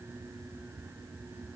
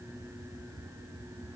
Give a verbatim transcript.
(no speech)